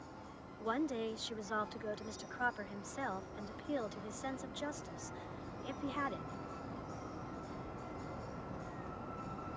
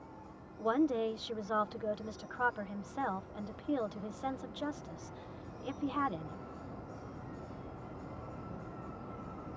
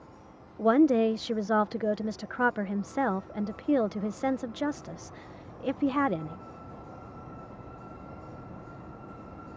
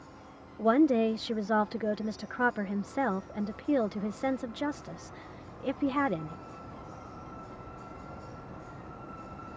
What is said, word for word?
One day she resolved to go to Mister Cropper himself and appeal to his sense of justice, if he had any.